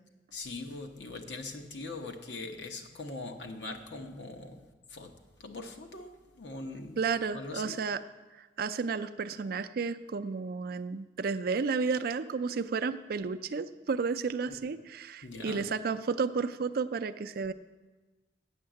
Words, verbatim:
Sí, pues, igual tiene sentido porque eso es como animar como foto por foto un- o Claro, algo o así. sea, hacen a los personajes como en tres D en la vida real, como si fueran peluches, por decirlo así, y le Ya. sacan foto por foto para que se vea.